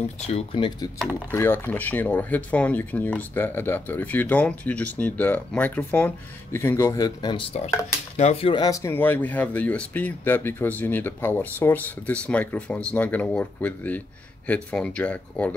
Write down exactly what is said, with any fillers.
to connect it to karaoke machine or a headphone, you can use the adapter. If you don't, you just need the microphone. You can go ahead and start. Now if you're asking why we have the U S B, that because you need a power source. This microphone is not going to work with the headphone jack or the